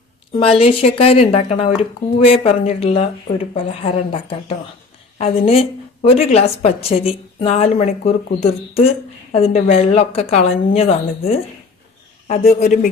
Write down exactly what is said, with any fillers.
മലേഷ്യക്കാരുണ്ടാക്കണ ഒരു കൂവേ പറഞ്ഞിട്ടുള്ള ഒരു പലഹാരം ഉണ്ടാക്കാം കേട്ടോ. അതിന് ഒരു ഗ്ലാസ് പച്ചരി നാല് മണിക്കൂർ കുതിർത്ത് അതിൻ്റെ വെള്ളമൊക്കെ കളഞ്ഞതാണിത്. അത് ഒരു